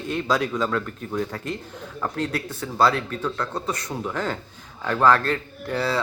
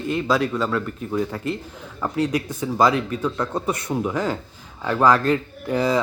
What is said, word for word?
এই বাড়িগুলো আমরা বিক্রি করে থাকি। আপনি দেখতেছেন বাড়ির ভিতরটা কত সুন্দর, হ্যাঁ, একবার আগের